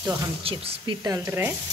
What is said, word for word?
तो हम चिप्स भी तल रहे हैं।